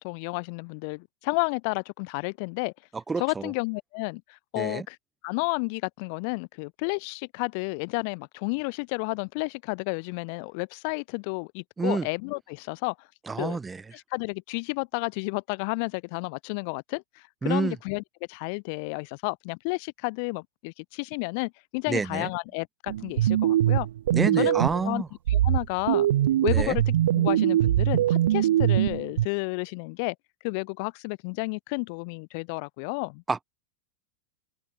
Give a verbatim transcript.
보통 이용하시는 분들 상황에 따라 쪼끔 다를 텐데 아 저 같은 그렇죠. 경우에는 어 네. 그 단어 암기 같은 거는 그 플래시카드 예전에 막 종이로 실제로 하던 플래시카드가 요즘에는 웹사이트도 있고 음. 앱으로도 있어서 그 아 네. 플래시카드를 이렇게 뒤집었다가 뒤집었다가 하면서 이렇게 단어 맞추는 것 같은 그런 게 음. 구현이 되게 잘 되어 있어서 그냥 플래시카드 뭐 이렇게 치시면은 굉장히 네네. 다양한 앱 같은 게 있을 것 같고요. 네네. 저는 좋아하는 아. 것 중에 하나가 네. 외국어를 특히 공부하시는 분들은 팟캐스트를 들으시는 게 그 외국어 학습에 굉장히 큰 도움이 되더라고요. 아.